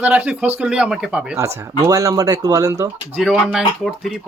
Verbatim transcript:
আসলে খোঁজ করলে আমাকে পাবে। আচ্ছা, মোবাইল নাম্বারটা একটু বলেন তো। Zero one nine four three